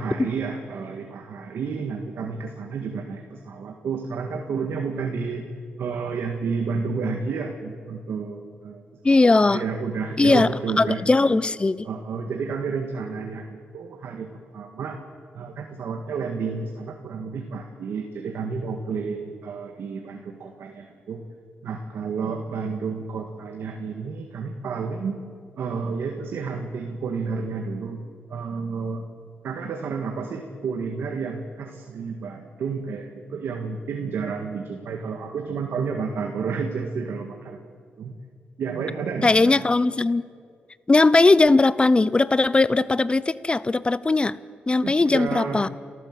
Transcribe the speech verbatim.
hari ya, eee, lima hari, nanti kami ke sana juga naik pesawat tuh, sekarang kan turunnya bukan di, eee, yang di Bandung lagi ya, un untuk, eee, Iya pesawatnya ya, udah iya, jauh agak turunannya. jauh sih. Heeh, jadi kami rencananya itu hari pertama, eee, kan pesawatnya landing di sana kurang lebih pagi, jadi kami mau keliling, eee, di Bandung kotanya dulu. Nah, kalau Bandung kotanya ini kami paling, eee, ya itu sih hunting kulinernya dulu. Eee, Kakak ada saran apa sih kuliner yang khas di Bandung kayak gitu, yang mungkin jarang dijumpai? Kalau aku cuman taunya batagor aja sih kalau makanan Bandung. Yang lain ada nggak? Kayaknya kalau misalnya nyampenya jam berapa nih? Udah pada beli udah pada beli tiket? Udah pada punya? Nyampenya jam Iya, berapa?